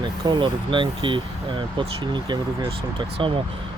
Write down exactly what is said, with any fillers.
Kolor, wnęki pod silnikiem również są tak samo.